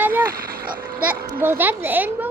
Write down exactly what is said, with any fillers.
Well, that, well, that's the end, bro.